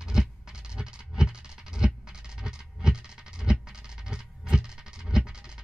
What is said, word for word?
(no speech)